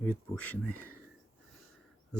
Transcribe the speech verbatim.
відпущений.